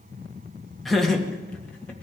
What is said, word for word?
(no speech)